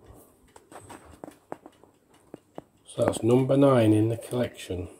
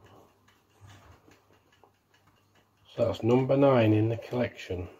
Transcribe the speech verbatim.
So that's number nine in the collection.